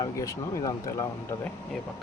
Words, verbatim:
navigation ఇదంతా ఎలా ఉంటుంది ఏ పక్క